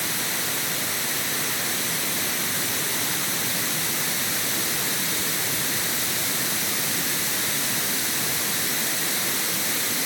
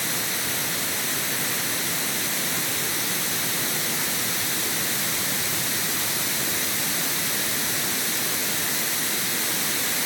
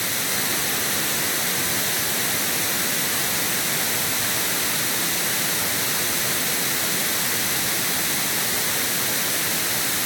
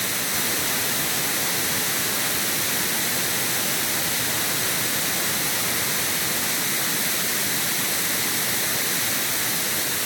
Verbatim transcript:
(no speech)